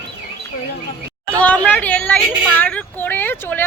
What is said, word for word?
তো আমরা rail line পার করে চলে